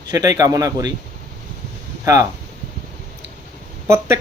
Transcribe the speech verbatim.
সেটাই কামনা করি। হ্যাঁ, প্রত্যেক